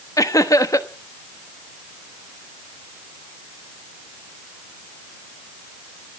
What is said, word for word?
(no speech)